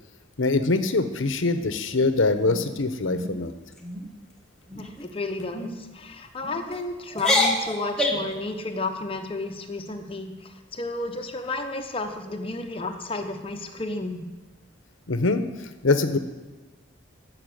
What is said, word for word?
Now, it makes you appreciate the sheer diversity of life on Earth. It really does. Um, I've been trying to watch more nature documentaries recently to just remind myself of the beauty outside of my screen. Hmm. That's a good